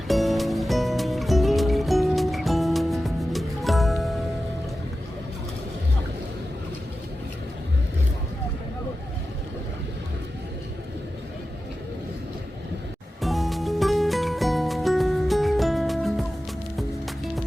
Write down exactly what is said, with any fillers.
(no speech)